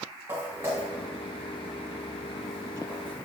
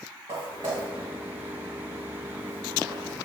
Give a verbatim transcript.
(no speech)